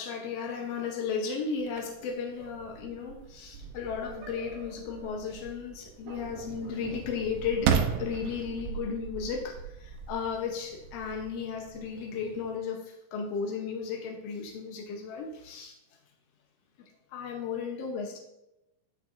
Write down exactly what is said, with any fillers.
Right, A R. Rahman is a legend. He has given, uh, you know, a lot of great music compositions. He has really created really, really good music, uh, which and he has really great knowledge of composing music and producing music as well. I am more into West.